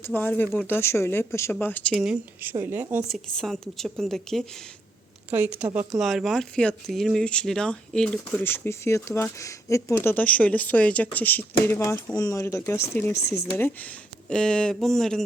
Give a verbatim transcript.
var ve burada şöyle Paşa Bahçe'nin şöyle on sekiz santim çapındaki kayık tabaklar var. Fiyatı yirmi üç lira elli kuruş bir fiyatı var. Evet, burada da şöyle soyacak çeşitleri var. Onları da göstereyim sizlere. Ee, bunların